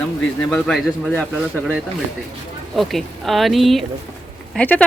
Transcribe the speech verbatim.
एकदम रिजनेबल प्राइजेसमध्ये आपल्याला सगळं इथं मिळते. ओके. आणि ह्याच्यात